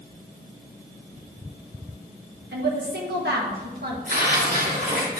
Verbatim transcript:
And with a single bound, he plunged.